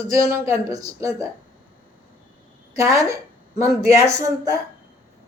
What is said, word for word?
జీవనం కనిపించట్లేదా? కానీ మన ధ్యాస అంతా